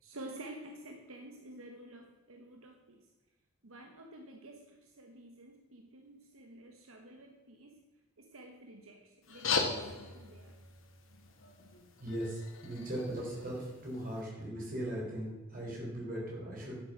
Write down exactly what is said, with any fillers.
So self-acceptance is a rule of a root of peace. One of the biggest reasons people still struggle with peace is self-rejection. They reject who they are. Yes, we judge ourselves too harshly. We say like, "I think I should be better. I should